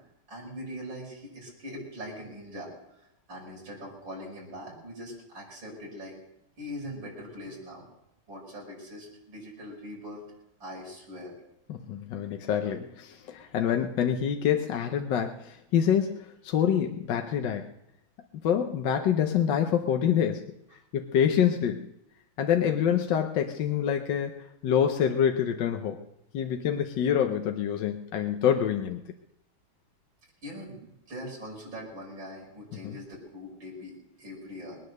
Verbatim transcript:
and we realize he escaped like a ninja. And instead of calling him back, we just accept it like he is in better place now. WhatsApp exists, digital rebirth, I swear. Mhm. I mean, exactly. And when when he gets added back, he says, "Sorry, battery died." Well, battery doesn't die for forty days. Your patience did. And then everyone start texting him like a low celebrity return home. He became the hero without using, I mean, without doing anything. You know, there's also that one guy who changes the group D P every hour.